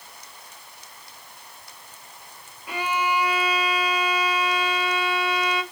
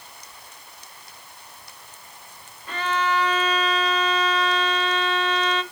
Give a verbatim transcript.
(no speech)